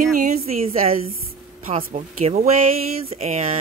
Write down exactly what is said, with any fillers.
You can use these as possible giveaways and